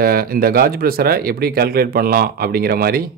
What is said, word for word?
இந்த காஜ் ப்ரெஷரை எப்படி கால்குலேட் பண்ணலாம் அப்படிங்கிற மாதிரி